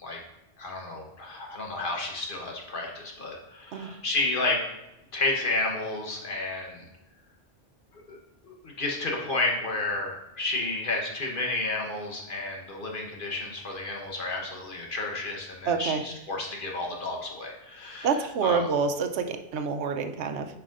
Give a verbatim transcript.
like I don't know, I don't know how she still has practice, but she like takes animals and gets to the point where she has too many animals and the living conditions for the animals are absolutely atrocious, and then she's Okay. forced to give all the dogs away. That's Um, horrible. So it's like animal hoarding kind of.